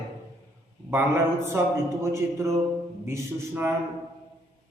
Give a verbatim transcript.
বাংলার উৎসব, ঋতুবৈচিত্র্য, বিশ্ব উষ্ণায়ন